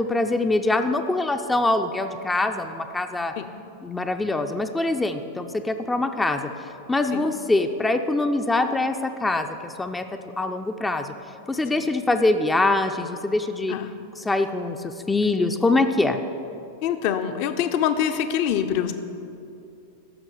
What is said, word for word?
o prazer imediato, não com relação ao aluguel de casa, numa casa Sim. maravilhosa, mas por exemplo, então você quer comprar uma casa, mas Sim. você, para economizar para essa casa, que é a sua meta a longo prazo, você deixa de fazer viagens, você deixa de ah. sair com seus filhos, como é que é? Então, eu tento manter esse equilíbrio.